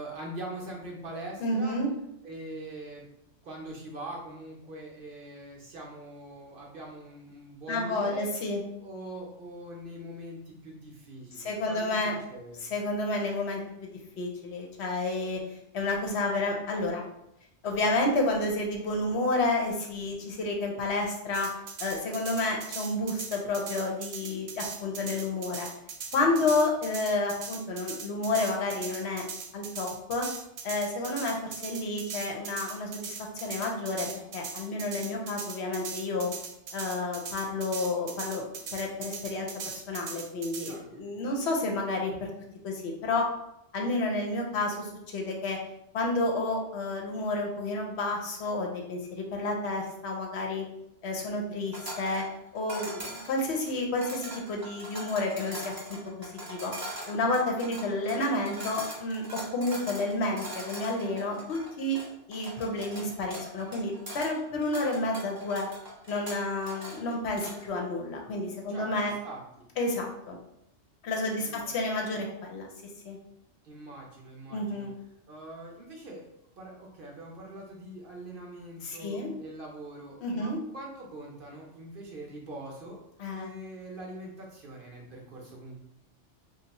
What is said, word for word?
Andiamo sempre in palestra mm-hmm. e quando ci va comunque eh, siamo, abbiamo un buon ah, voglia, sì. o, o nei momenti più difficili. Secondo me, secondo me nei momenti più difficili, cioè è una cosa vera... Allora, ovviamente quando si è di buon umore e si, ci si reca in palestra, eh, secondo me c'è un boost proprio di, appunto nell'umore. Quando eh, appunto non, l'umore magari non è al top, eh, secondo me forse lì c'è una, una soddisfazione maggiore, perché almeno nel mio caso ovviamente io eh, parlo, parlo per, per esperienza personale, quindi non so se magari per tutti così, però almeno nel mio caso succede che quando ho eh, l'umore un pochino basso, ho dei pensieri per la testa o magari eh, sono triste o qualsiasi, qualsiasi tipo di, di umore che non sia appunto positivo, una volta finito l'allenamento mh, o comunque nel mentre che mi alleno, tutti i problemi spariscono, quindi per, per un'ora e mezza, due non, non pensi più a nulla, quindi secondo me esatto, la soddisfazione maggiore è quella, sì sì. Immagino, immagino. Mm-hmm. Uh, invece, ok, abbiamo parlato di allenamento sì. e lavoro, mm-hmm. ma quanto contano invece il riposo eh. e l'alimentazione nel percorso